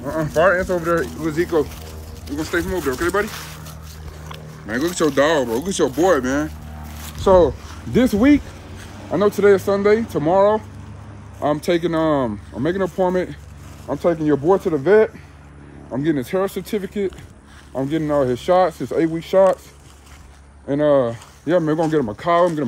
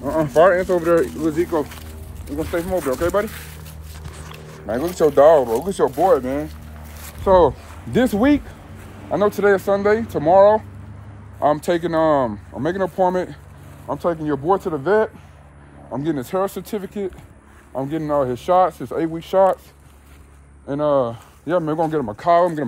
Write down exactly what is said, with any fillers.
Uh-uh, fire ants over there, Ezekiel. We're gonna stay from over there, okay, buddy? Man, look at your dog, bro. Look at your boy, man. So, this week, I know today is Sunday. Tomorrow, I'm taking, um, I'm making an appointment. I'm taking your boy to the vet. I'm getting his hair certificate. I'm getting all his shots, his eight-week shots. And, uh, yeah, man, we're gonna get him a collar. I'm gonna